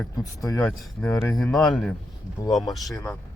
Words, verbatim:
Тут стоять неоригінальні, була машина